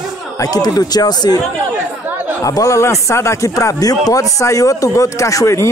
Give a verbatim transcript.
A equipe do Chelsea. A bola lançada aqui para Bill. Pode sair outro gol do Cachoeirinha.